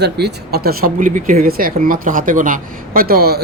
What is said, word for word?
Piece অর্থাৎ সবগুলি বিক্রি হয়ে গেছে। এখন মাত্র হাতে গোনা হয়তো